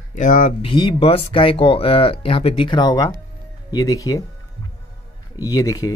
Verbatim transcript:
भी बस का एक यहाँ पे दिख रहा होगा, ये देखिए, ये देखिए